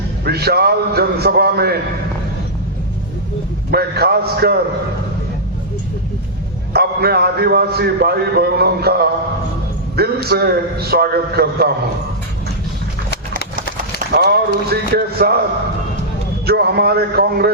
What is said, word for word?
विशाल जनसभा में मैं खासकर अपने आदिवासी भाई बहनों का दिल से स्वागत करता हूं और उसी के साथ जो हमारे कांग्रेस